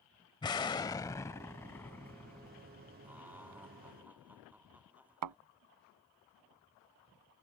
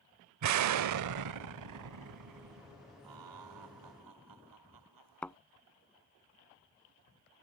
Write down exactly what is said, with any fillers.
(no speech)